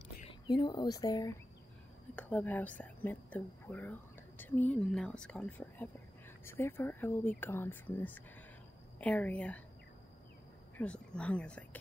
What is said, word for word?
You know what was there? A clubhouse that meant the world to me, and now it's gone forever. So therefore I will be gone from this area for as long as I